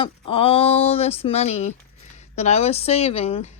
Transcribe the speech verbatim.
all this money that I was saving